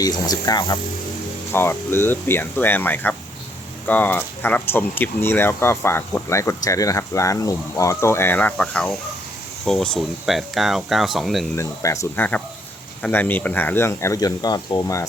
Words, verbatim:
ปีสองพันสิบเก้าครับถอดหรือเปลี่ยนตู้แอร์ใหม่ครับก็ถ้ารับชมคลิปนี้แล้วก็ฝากกดไลค์กดแชร์ด้วยนะครับร้านหนุ่มออโต้แอร์ลาดปลาเขาโทรศูนย์ แปด เก้า เก้า สอง หนึ่ง หนึ่ง แปด ศูนย์ ห้าครับท่านใดมีปัญหาเรื่องแอร์รถยนต์ก็โทรมา